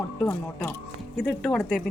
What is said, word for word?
ഒട്ട് വന്നു കേട്ടോ. ഇതിട്ട് കൊടുത്തേ